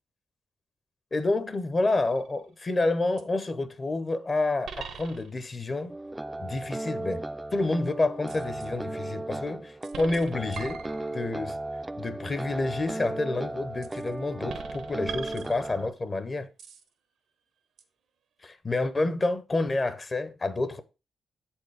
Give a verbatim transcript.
Et donc voilà, on on finalement, on se retrouve à à prendre des décisions difficiles. Ben, tout le monde ne veut pas prendre cette décision difficile parce qu'on est obligé de de privilégier certaines langues au détriment d'autres pour que les choses se passent à notre manière. Mais en même temps qu'on ait accès à d'autres